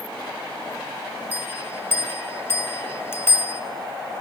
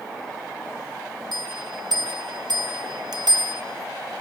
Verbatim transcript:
(no speech)